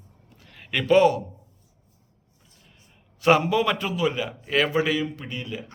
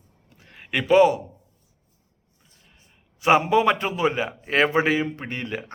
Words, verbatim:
ഇപ്പോൾ സംഭവം മറ്റൊന്നുമില്ല, എവിടെയും പിടിയില്ല.